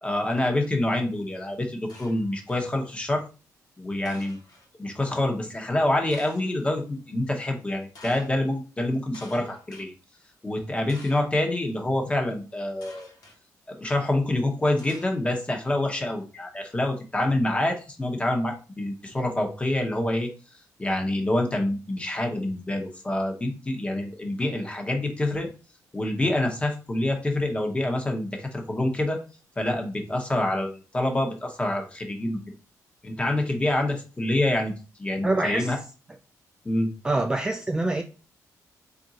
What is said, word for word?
آه، انا قابلت النوعين دول، يعني قابلت دكتور مش كويس خالص في الشرح، ويعني مش كويس خالص بس اخلاقه عاليه قوي لدرجه ان انت تحبه، يعني ده ده اللي ممكن ده اللي ممكن يصبرك على الكليه. وقابلت نوع تاني اللي هو فعلا آه، شرحه ممكن يكون كويس جدا بس اخلاقه وحشه قوي، يعني اخلاقه تتعامل معاه تحس ان هو بيتعامل معاك ب- بصوره فوقيه، اللي هو ايه، يعني اللي هو انت م- مش حاجه بالنسبه له. فدي بت- يعني البيئه، الحاجات دي بتفرق، والبيئه نفسها في الكليه بتفرق. لو البيئه مثلا الدكاتره كلهم كده فلا بتاثر على الطلبه، بتاثر على الخريجين وكده. انت عندك البيئه عندك في الكليه يعني يعني انا بتفهمها. بحس مم. اه بحس ان انا ايه